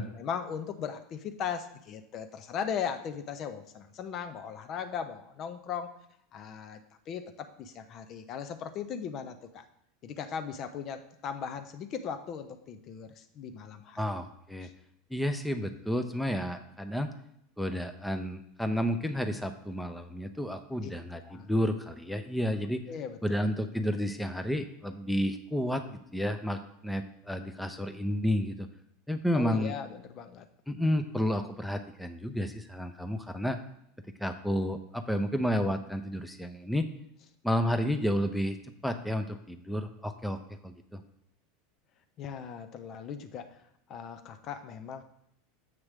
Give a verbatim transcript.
memang untuk beraktivitas gitu, terserah deh aktivitasnya mau senang-senang, mau olahraga, mau nongkrong, eee, tapi tetap di siang hari. Kalau seperti itu gimana tuh, Kak? Jadi Kakak bisa punya tambahan sedikit waktu untuk tidur s di malam hari. Oke. Iya sih betul, cuma ya kadang godaan karena mungkin hari Sabtu malamnya tuh aku udah nggak Iya, tidur kali ya. Iya, jadi oke betul. godaan untuk tidur di siang hari lebih kuat gitu ya, magnet, eee, di kasur ini gitu. Tapi Oh memang iya, bener banget. mhm, perlu aku perhatikan juga sih saran kamu karena ketika aku, apa ya, mungkin melewatkan tidur siang ini, malam harinya jauh lebih cepat ya untuk tidur. Oke oke kalau gitu. Ya, terlalu juga, eee, Kakak memang